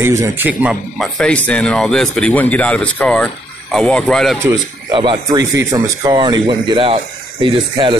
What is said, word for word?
He was going to kick my, my face in and all this, but he wouldn't get out of his car. I walked right up to his, about three feet from his car, and he wouldn't get out. He just had a